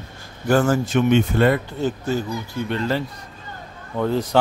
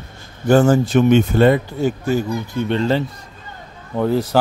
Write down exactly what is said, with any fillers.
गगनचुंबी flat, एक तो एक ऊंची बिल्डिंग और ये